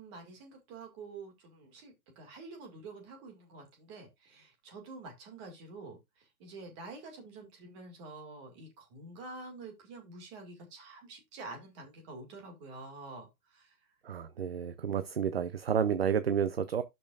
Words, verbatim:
많이 생각도 하고 좀 실 그러니까 하려고 노력은 하고 있는 것 같은데 저도 마찬가지로 이제 나이가 점점 들면서 이 건강을 그냥 무시하기가 참 쉽지 않은 단계가 오더라고요. 아 네. 그 맞습니다. 이게 사람이 나이가 들면서